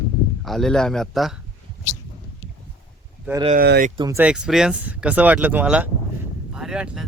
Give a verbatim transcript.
आलेलं आहे आम्ही आत्ता. तर एक तुमचा एक्सपिरियन्स कसं वाटलं तुम्हाला? भारी वाटलं.